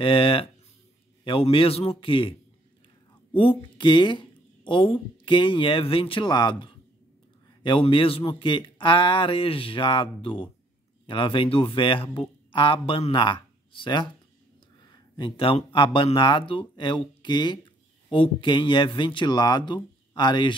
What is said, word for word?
é, é o mesmo que o que ou quem é ventilado. É o mesmo que arejado. Ela vem do verbo abanar, certo? Então, abanado é o que ou quem é ventilado, arejado